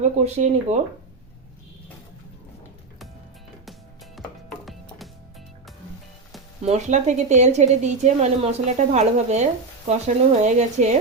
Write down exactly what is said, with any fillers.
কষিয়ে নিব। মশলা থেকে তেল ছেড়ে দিয়েছে, মানে মশলাটা ভালোভাবে কষানো হয়ে গেছে।